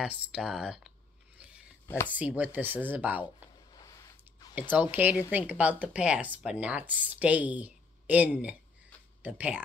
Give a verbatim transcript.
Last, uh, let's see what this is about. It's okay to think about the past, but not stay in the past.